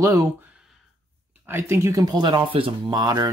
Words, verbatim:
Blue, I think you can pull that off as a modern